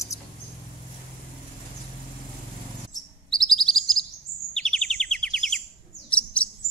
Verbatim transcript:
(no speech)